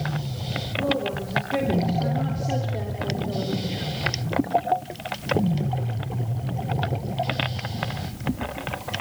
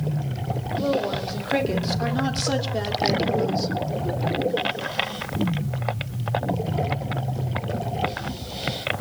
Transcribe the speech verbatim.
Blowworms and crickets are not such bad predators.